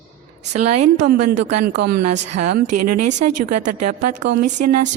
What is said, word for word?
Selain pembentukan Komnas H A M, di Indonesia juga terdapat Komisi Nasional